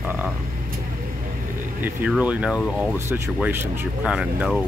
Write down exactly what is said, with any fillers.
Uh, if you really know all the situations, you kind of know